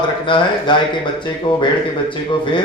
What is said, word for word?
रखना है गाय के बच्चे को, भेड़ के बच्चे को, फिर